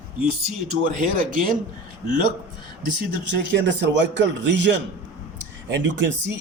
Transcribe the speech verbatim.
You see it over here again. Look, this is the trachea and the cervical region. And you can see